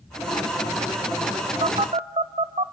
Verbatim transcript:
(no speech)